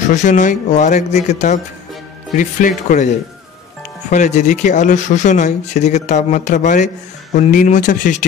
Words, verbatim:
শোষণ হয় ও আরেক দিকে তাপ রিফ্লেক্ট করে যায়, ফলে যেদিকে আলো শোষণ হয় সেদিকে তাপমাত্রা বাড়ে ও নিম্নচাপ সৃষ্টি